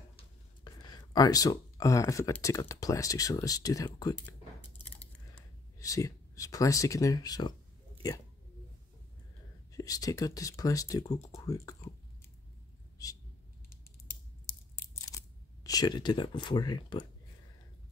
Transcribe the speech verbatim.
Alright, so uh, I forgot to take out the plastic, so let's do that real quick. See, there's plastic in there, so yeah. Just take out this plastic real quick. Oh. Should have did that beforehand, but